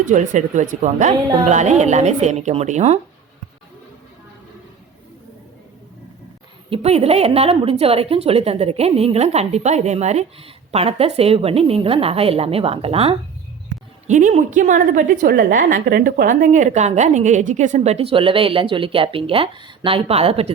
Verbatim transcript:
Jewels எடுத்து வச்சுக்கோங்க. உங்களாலே எல்லாமே சேமிக்க முடியும். இப்போ இதில் என்னால் முடிஞ்ச வரைக்கும் சொல்லி தந்திருக்கேன். நீங்களும் கண்டிப்பாக இதே மாதிரி பணத்தை சேவ் பண்ணி நீங்களும் நகை எல்லாமே வாங்கலாம். இனி முக்கியமானது பற்றி சொல்லலை. நாங்கள் ரெண்டு குழந்தைங்க இருக்காங்க, நீங்கள் எஜுகேஷன் பற்றி சொல்லவே இல்லைன்னு சொல்லி கேட்பீங்க. நான் இப்போ அதை பற்றி